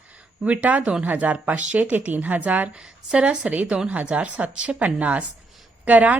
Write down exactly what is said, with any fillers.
विटा दोन हजार पाचशे ते तीन हजार, सरासरी दोन हजार सातशे पन्नास. कराड